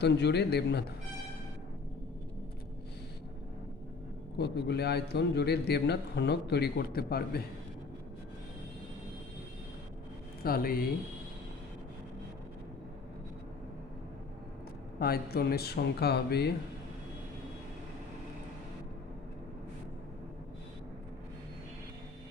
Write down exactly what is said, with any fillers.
জুড়ে দেবনাথ কতগুলি আয়তন জুড়ে দেবনাথ ঘনক তৈরি করতে পারবে? তাহলে আয়তনের সংখ্যা হবে